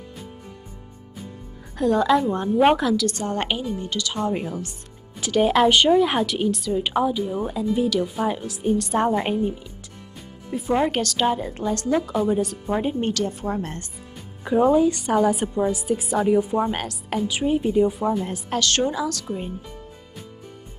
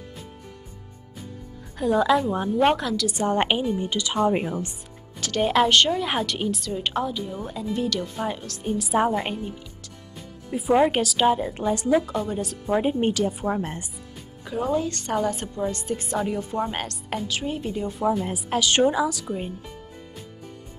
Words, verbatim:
Hello everyone, welcome to Solar Anime Tutorials. Today I'll show you how to insert audio and video files in Solar Animate. Before we get started, let's look over the supported media formats. Currently, Solar supports six audio formats and three video formats as shown on screen.